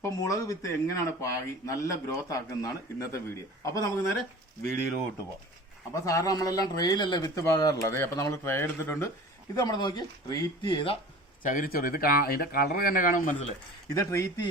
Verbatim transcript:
അപ്പൊ മുളക് വിത്ത് എങ്ങനെയാണ് പാകി നല്ല ഗ്രോത്ത് ആക്കുന്നതാണ് ഇന്നത്തെ വീഡിയോ. അപ്പൊ നമുക്ക് നേരെ വീഡിയോയിലോട്ട് പോവാം. അപ്പൊ സാറ് നമ്മളെല്ലാം ട്രെയിലല്ലേ വിത്ത് പാകാറുള്ളത്. അപ്പൊ നമ്മൾ ട്രേ എടുത്തിട്ടുണ്ട്. ഇത് നമ്മൾ നോക്കി ട്രീറ്റ് ചെയ്ത ചകിരിച്ചോറ്. ഇത് അതിന്റെ കളർ തന്നെ കാണുമ്പോൾ മനസ്സിലായി. ഇത് ട്രീറ്റ്